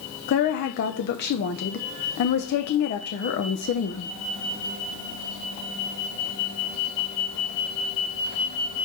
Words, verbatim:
Clara had got the book she wanted and was taking it up to her own sitting room.